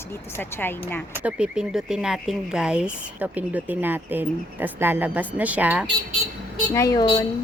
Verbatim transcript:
dito sa China. Ito pipindutin natin guys. Ito pindutin natin. Tapos lalabas na siya. Ngayon,